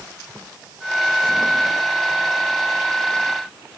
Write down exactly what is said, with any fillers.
(no speech)